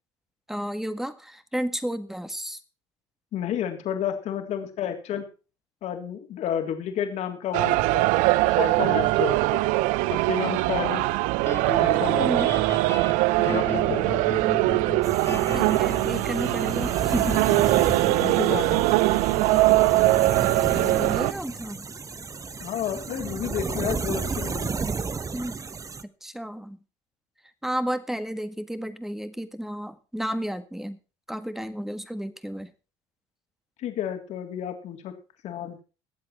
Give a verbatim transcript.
अ, योगा रणछोड़ दास। नहीं, रणछोड़ दास तो मतलब उसका एक्चुअल डुप्लीकेट नाम का वो होता है ना, ऑल्टर्नेट नाम होता है। असली नाम उसका है हम्म, ठीक है, ये करना पड़ेगा। ये नाम था। हाँ, अरे मूवी देखते हैं, बहुत अच्छी मूवी है। हम्म, अच्छा। हाँ, बहुत पहले देखी थी, बट वही है कि इतना नाम याद नहीं है। काफी टाइम हो गया उसको देखे हुए। ठीक है, तो अभी आप पूछो सवाल।